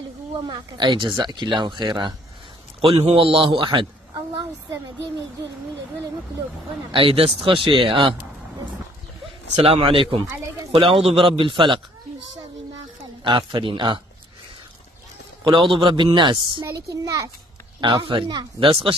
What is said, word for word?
هو ما كسب. أي جزاك الله خيرا. قل هو الله أحد. الله الصمد لم يلد ولم يولد ولم يكن له كفوا أحد. أي دست خشي آه. السلام عليكم. قل أعوذ برب الفلق. من شر ما خلق. آفرين آه. قل أعوذ برب الناس. ملك الناس. آفرين. دست خشي.